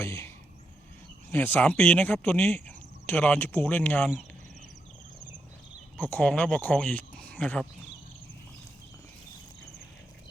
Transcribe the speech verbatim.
เนี่ยสามปีนะครับตัวนี้เจอรานจะปูเล่นงานประคองแล้วประคองอีกนะครับ